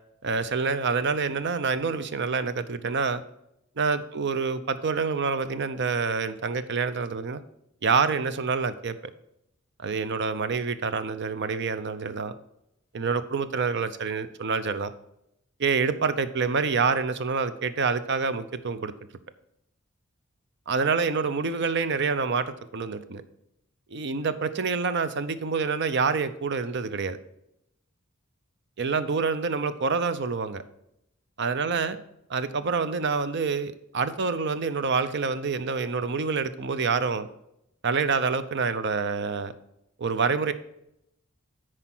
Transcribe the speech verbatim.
அ சில நேரம் அதனால என்னன்னா, நான் இன்னொரு விஷயம் நல்லா என்ன கத்துக்கிட்டேன்னா, நான் ஒரு பத்து வருடங்களுக்கு முன்னால பார்த்தீங்கன்னா, இந்த என் தங்கை கல்யாணத்து நேரத்துல பார்த்தீங்கன்னா, யார் என்ன சொன்னாலும் நான் கேட்பேன். அது என்னோட மனைவி வீட்டாரா இருந்தாலும் சரி, மனைவியா இருந்தாலும் சரிதான். என்னோட குடும்பத்தினர்கள் சரி சொன்னாலும் சரிதான். ஏ எடுப்பார் கைப்பிள்ளை மாரி யார் என்ன சொன்னாலும் அத கேட்டு அதுக்காக முக்கியத்துவம் குடுத்துட்டுருப்பேன். அதனால என்னோட முடிவுகள்லயும் நிறைய நான் மாற்றத்த கொண்டு வந்துட்டுருந்தேன். இந்த பிரச்சனைகள்லாம் நான் சந்திக்கும்போது என்னன்னா, யாரும் என் கூட இருந்தது கிடையாது. எல்லாம் தூரம் இருந்து நம்மள குறை தான் சொல்லுவாங்க. அதனால, அதுக்கப்புறம் வந்து நான் வந்து அடுத்தவர்கள் வந்து என்னோட வாழ்க்கையில வந்து எந்த என்னோட முடிவுகள் எடுக்கும்போது யாரும் தலையிடாத அளவுக்கு நான் என்னோட ஒரு வரைமுறை